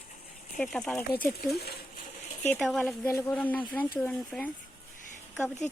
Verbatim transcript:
సీతాఫలకాయ చెట్టు, సీతాఫలకాయలు కూడా ఉన్నాయి ఫ్రెండ్స్. చూడండి ఫ్రెండ్స్, కాకపోతే